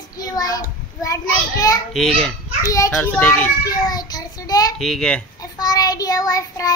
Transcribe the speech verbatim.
ठीक है, थर्सडे की, ठीक है। एफ आर आई डी है वाई